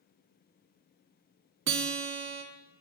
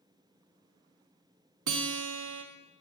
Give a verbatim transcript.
(no speech)